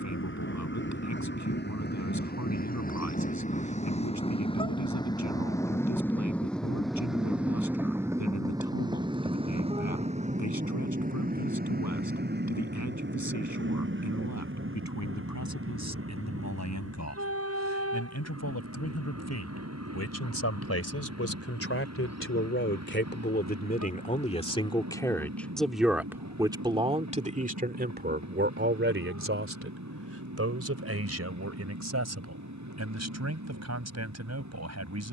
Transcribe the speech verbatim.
favorable moment to execute one of those hardy enterprises in which the abilities of a general are displayed with more genuine luster than in the tumult of a day of battle. They stretched from east to west to the edge of the seashore and left between the precipice and the Malayan Gulf an interval of three hundred feet, which in some places was contracted to a road capable of admitting only a single carriage. Of Europe, which belonged to the Eastern Emperor, were already exhausted. Those of Asia were inaccessible, and the strength of Constantinople had resumed.